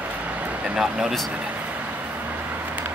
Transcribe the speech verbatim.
and not notice it.